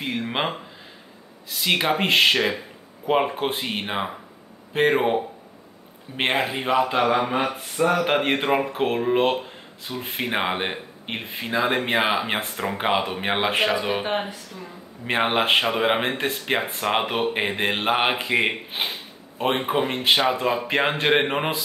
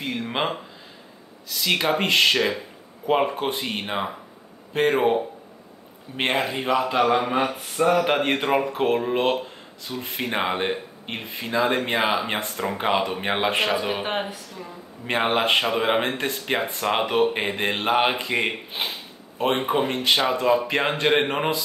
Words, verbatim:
film si capisce qualcosina, però mi è arrivata la mazzata dietro al collo sul finale. Il finale mi ha, mi ha stroncato, mi ha lasciato mi ha lasciato veramente spiazzato, ed è là che ho incominciato a piangere, nonostante